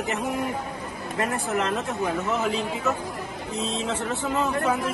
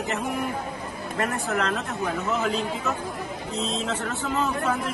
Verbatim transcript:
que es un venezolano que juega en los Juegos Olímpicos y nosotros somos fans del